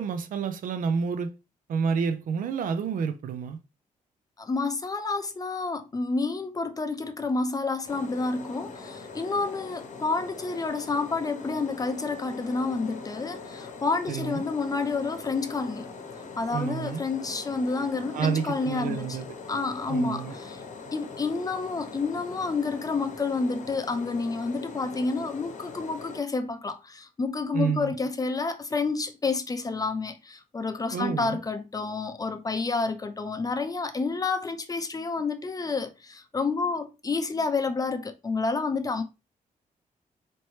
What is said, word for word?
மசாலாஸ்லாம் நம்ம ஊரு மாரியே இருக்குங்களா? இல்ல அதுவும் வேறுபடுமா? மசாலாஸ்லாம் மீன் பொறுத்தவரைக்கும் இருக்கிற மசாலாஸ்லாம் அப்படிதான் இருக்கும். இன்னொன்னு பாண்டிச்சேரியோட சாப்பாடு எப்படி அந்த கல்ச்சர காட்டுதுன்னா வந்துட்டு, பாண்டிச்சேரி சரிங்க. வந்து முன்னாடி ஒரு பிரெஞ்ச் காலனி. அதாவது ஆமாங்க. பிரெஞ்ச் வந்து தான் அங்க இருந்து பிரெஞ்ச் காலனியா ஆதிக்கத்தினால இருந்துச்சு. இருந்தாரு. ஆ ஆமா. ஆமாங்க. இப் இன்னமும் இன்னமும் அங்க இருக்கிற மக்கள் வந்துட்டு, அங்க நீங்க வந்துட்டு பார்த்தீங்கன்னா, முக்குக்கு முக்கு கேஃபே பார்க்கலாம். முக்குக்கு முக்கு ஒரு ம். கேஃபேல பிரெஞ்ச் பேஸ்ட்ரீஸ் எல்லாமே. ஒரு ஓ! குரோசன்ட்டா இருக்கட்டும், ஒரு பையா இருக்கட்டும், நெறைய எல்லா பிரெஞ்ச் பேஸ்ட்ரியும் வந்துட்டு ரொம்ப ஈசிலி அவைலபிளா இருக்கு. உங்களால வந்துட்டு அம்